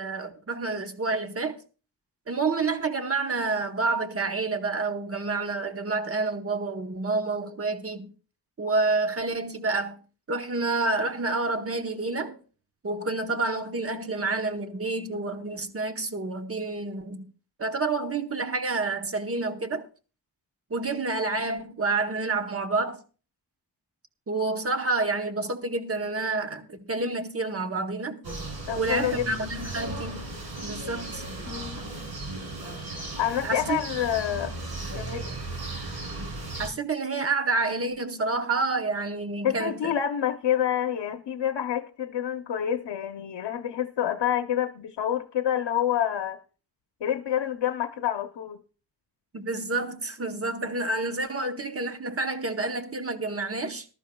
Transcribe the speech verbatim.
رحنا الاسبوع اللي فات. المهم ان احنا جمعنا بعض كعيلة بقى، وجمعنا جمعت انا وبابا وماما واخواتي وخالاتي بقى. رحنا رحنا اقرب نادي لينا، وكنا طبعا واخدين اكل معانا من البيت، وواخدين سناكس، وواخدين يعتبر واخدين كل حاجة تسلينا وكده، وجبنا العاب وقعدنا نلعب مع بعض. وبصراحة يعني اتبسطت جدا ان انا اتكلمنا كتير مع بعضينا، طب حلو ولعبت مع جدا. ولاد خالتي. بالظبط. مم. عملتي حسيت اخر كملي. حسيت ان هي قعدة عائلية بصراحة، يعني تحسي ان كانت. في لمة كده، يعني في بجد حاجات كتير جدا كويسة، يعني الواحد بيحس وقتها كده بشعور كده اللي هو يا ريت بجد نتجمع كده على طول. بالظبط بالظبط احنا انا زي ما قلت لك ان احنا فعلا كان بقالنا كتير ما اتجمعناش.